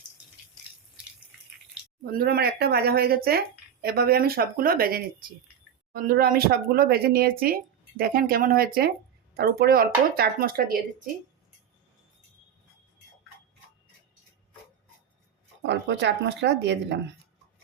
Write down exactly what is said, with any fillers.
বন্ধুরা আমার একটা ভাজা হয়ে গেছে, এভাবে আমি সবগুলো ভেজে নিচ্ছি। বন্ধুরা আমি সবগুলো ভেজে নিয়েছি, দেখেন কেমন হয়েছে। তার উপরে অল্প চাট মশলা দিয়ে দিচ্ছি, অল্প চাট মশলা দিয়ে দিলাম।